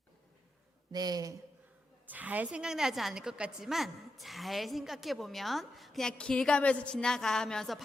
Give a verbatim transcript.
네, 잘 생각나지 않을 것 같지만 잘 생각해 보면 그냥 길 가면서 지나가면서